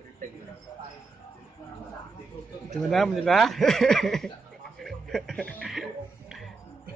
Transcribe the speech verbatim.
Gimana menurut?